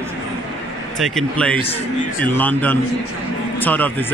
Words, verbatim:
taking place in London, third of December.